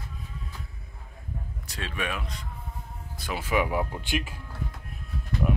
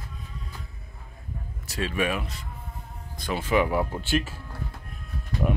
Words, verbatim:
til et værelse, som før var butik.